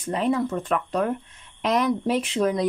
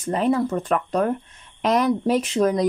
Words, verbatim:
line ng protractor and make sure na